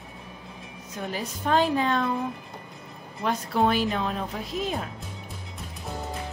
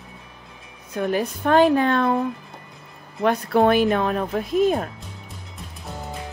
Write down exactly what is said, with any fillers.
So let's find out what's going on over here.